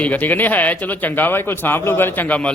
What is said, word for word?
ਠੀਕ ਆ ਠੀਕ ਆ। ਨਹੀਂ ਹੈ ਚਲੋ ਚੰਗਾ ਵਾ, ਕੋਈ ਸਾਂਭ ਲੂਗਾ ਚੰਗਾ।